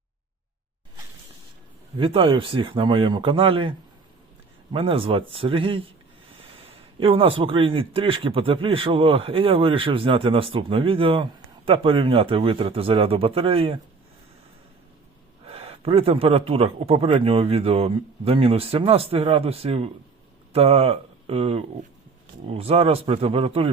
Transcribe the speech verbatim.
Вітаю всіх на моєму каналі. Мене звати Сергій. І у нас в Україні трішки потеплішало, і я вирішив зняти наступне відео та порівняти витрати заряду батареї при температурах у попереднього відео до мінус сімнадцять градусів та е, зараз при температурі